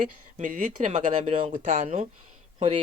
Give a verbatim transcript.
mililitiro magana mirongo itanu